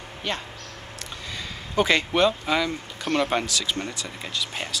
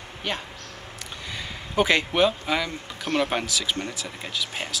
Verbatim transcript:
yeah. Okay, well, I'm coming up on six minutes. I think I just passed.